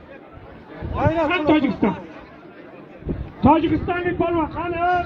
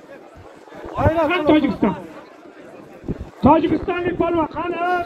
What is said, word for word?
Aynan Tojikiston. Tojikistonlik polvon qani?